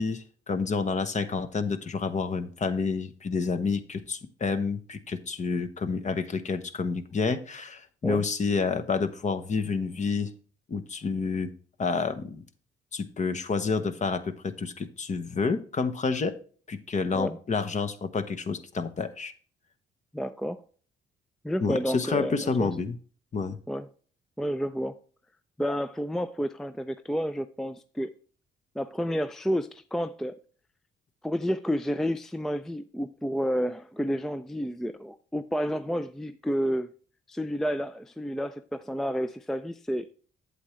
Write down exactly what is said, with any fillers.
comme dit, on dans la cinquantaine, de toujours avoir une famille, puis des amis que tu aimes, puis que tu commu- avec lesquels tu communiques bien, mais Ouais. aussi euh, ben, de pouvoir vivre une vie où tu, euh, tu peux choisir de faire à peu près tout ce que tu veux comme projet, puis que Ouais. l'en- l'argent soit pas quelque chose qui t'empêche. D'accord. Je vois, Ouais, ce donc, serait un peu euh, ça mon but. Ouais. ouais, ouais, je vois. Ben, pour moi, pour être honnête avec toi, je pense que la première chose qui compte pour dire que j'ai réussi ma vie ou pour euh, que les gens disent, ou par exemple, moi, je dis que celui-là, il a- celui-là, cette personne-là a réussi sa vie, c'est